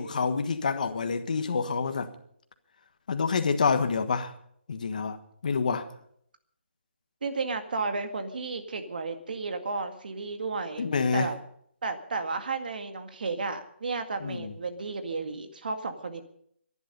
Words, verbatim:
เขาวิธีการออกวาไรตี้โชว์เขามันแบบมันต้องให้เจ๊จอยคนเดียวปะจริงๆแล้วอะไม่รู้ว่ะจริงๆอ่ะจอยเป็นคนที่เก่งวาไรตี้แล้วก็ซีรีส์ด้วยใช่ไหมแต่แบบแต่แต่ว่าให้ในน้องเค้กอ่ะเนี่ยจะเมนอืมเวนดี้กับเยลีชอบสองคนนี้